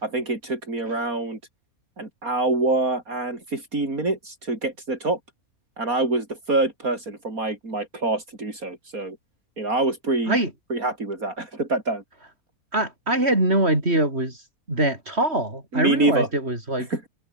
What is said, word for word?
I think it took me around an hour and fifteen minutes to get to the top. And I was the third person from my, my class to do so. So, you know, I was pretty I, pretty happy with that back then. I, I had no idea it was that tall. Me I realized neither. It was like